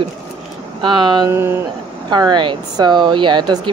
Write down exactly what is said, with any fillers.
Um, all right, so yeah, it does give